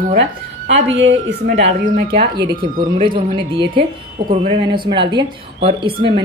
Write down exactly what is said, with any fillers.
हो रहा है। अब ये इसमें डाल रही हूँ मैं क्या, ये देखिए कुरमुरे जो उन्होंने दिए थे वो कुरमुरे मैंने उसमें डाल दिए और इसमें